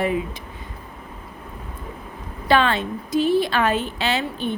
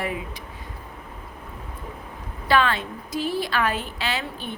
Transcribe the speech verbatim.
Time, T I M E